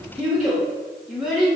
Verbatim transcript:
Here we go. You ready?